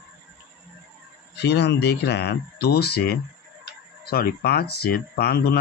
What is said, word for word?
फिर हम देख रहे हैं दो से सॉरी पाँच से पाँच दूना